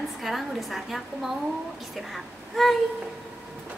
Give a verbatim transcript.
Sekarang udah saatnya aku mau istirahat. Hai.